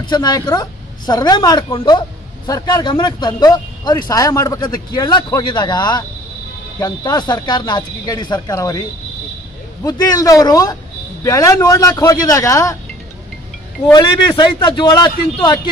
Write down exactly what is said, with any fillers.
ಪಕ್ಷ ನಾಯಕರು ಸರ್ವೆ ಮಾಡಿಕೊಂಡು ಸರ್ಕಾರ ಗಮನಕ್ಕೆ ತಂದು ಅವ್ರಿಗೆ ಸಹಾಯ ಮಾಡ್ಬೇಕಂತ ಕೇಳಕ್ಕೆ ಹೋಗಿದಾಗ ಎಂಥ ಸರ್ಕಾರ ನಾಚಿಕೆಗೇಡಿ ಸರ್ಕಾರ ಅವರಿ ಬುದ್ಧಿ ಇಲ್ದವರು ಬೆಳೆ ನೋಡ್ಲಕ್ಕೆ ಹೋಗಿದಾಗ ಕೋಳಿ ಬಿ ಸಹಿತ ಜೋಳ ತಿಂತು ಅಕ್ಕಿ